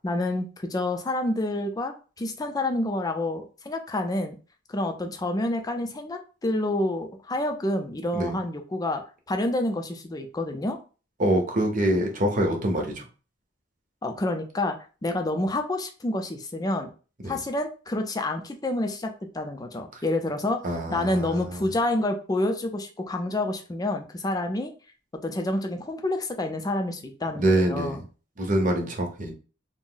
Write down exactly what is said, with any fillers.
나는 그저 사람들과 비슷한 사람인 거라고 생각하는 그런 어떤 저면에 깔린 생각들로 하여금 네. 이러한 욕구가 발현되는 것일 수도 있거든요. 어, 그게 정확하게 어떤 말이죠? 어, 그러니까 내가 너무 하고 싶은 것이 있으면 네. 사실은 그렇지 않기 때문에 시작됐다는 거죠. 예를 들어서 나는 너무 아, 부자인 걸 보여주고 싶고 강조하고 싶으면 그 사람이 어떤 재정적인 콤플렉스가 있는 사람일 수 있다는 네네. 거예요. 무슨 말인지 정확히.